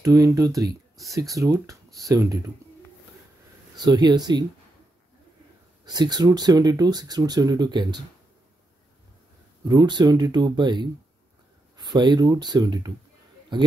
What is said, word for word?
two into three, six root seventy-two. So here see, six root seventy-two, six root seventy-two cancel. Root seventy-two by five root seventy-two.